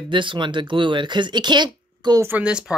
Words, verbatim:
this one to glue it, because it can't go from this part.